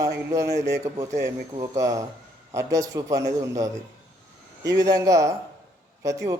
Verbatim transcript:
ఇల్లు అనేది లేకపోతే మీకు ఒక అడ్రస్ ప్రూఫ్ అనేది ఉండాలి. ఈ విధంగా ప్రతి